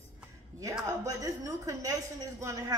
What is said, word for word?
Yeah, but this new connection is going to have